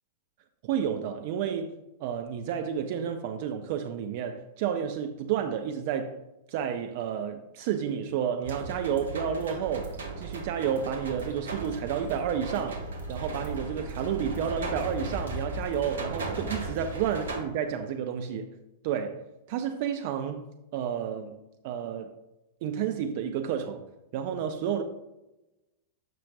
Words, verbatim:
会有的，因为呃，你在这个健身房这种课程里面，教练是不断的一直在在呃刺激你说你要加油，不要落后，继续加油，把你的这个速度踩到一百二以上，然后把你的这个卡路里飙到一百二以上，你要加油，然后就一直在不断的跟你在讲这个东西。对，它是非常呃呃 intensive 的一个课程，然后呢，所有的